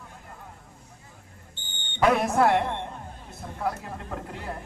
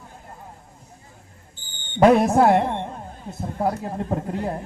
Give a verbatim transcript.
भाई ऐसा है कि सरकार की अपनी प्रक्रिया है,